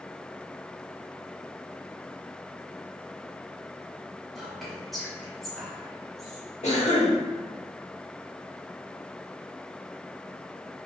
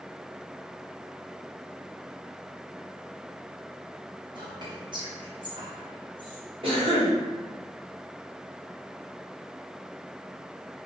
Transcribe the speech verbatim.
into its eyes.